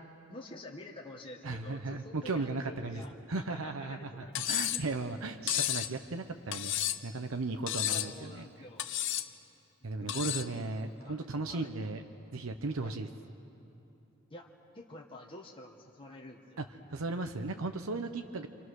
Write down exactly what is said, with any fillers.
もしかしたら見れたかもしれないですけどもう興味がなかった感じですいやまあまあ仕方ない、やってなかったらねなかなか見に行こうとはならないですよね。いやでもねゴルフねほんと楽しいんでぜひやってみてほしいです。いや結構やっぱ上司からも誘われるんですよ。あ、誘われます。なんかほんとそういうのきっかけ